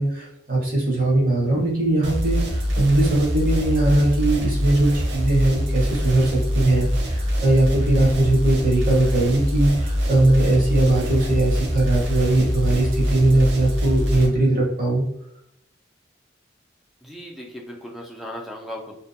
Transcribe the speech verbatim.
आपसे सुझाव भी माँग रहा हूँ, लेकिन यहाँ पे मुझे समझ में भी नहीं आ रहा कि इसमें जो चीज़ें हैं वो कैसे सुधर सकती हैं। अ, या तो फिर आप मुझे कोई तरीका बताइए कि अ, मैं ऐसी आवाज़ों से, ऐसी खर्राटे वाली वाली स्थिति में मैं अपने आप को नियंत्रित रख पाऊँ। जी, देखिए बिल्कुल मैं सुझाना चाहूँगा आपको